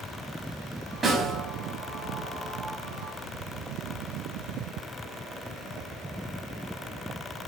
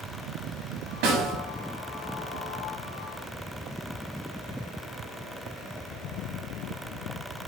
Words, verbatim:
(no speech)